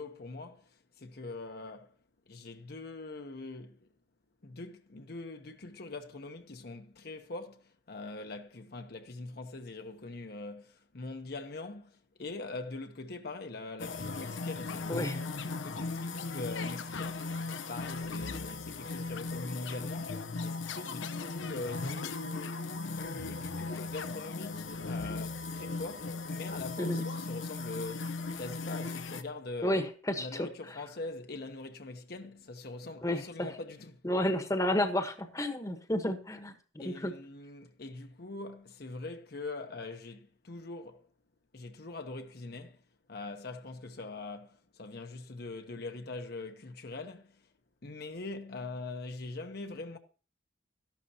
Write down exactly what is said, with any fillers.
Pour moi, c'est que euh, j'ai deux, deux, deux, deux cultures gastronomiques qui sont très fortes. Euh, la, cu- enfin, que la cuisine française est reconnue euh, mondialement. Et euh, de l'autre côté, pareil, la, la cuisine mexicaine, Ouais. le street food euh, mexicain, pareil, c'est c'est quelque chose qui est reconnu mondialement. Et ce qui fait que j'ai toujours eu euh, deux, deux cultures gastronomiques euh, très fortes, mais à la fois aussi Mhm. qui se ressemblent euh, quasi pas. Si tu regardes euh, Oui, pas du la tout. nourriture française et la nourriture mexicaine, ça se ressemble Oui, ça, absolument pas du tout. ouais, non, ça n'a rien à voir. Et, hum, et du coup, c'est vrai que euh, j'ai toujours, j'ai toujours adoré cuisiner. Euh, ça, je pense que ça, ça vient juste de, de l'héritage euh, culturel. Mais euh, j'ai jamais vraiment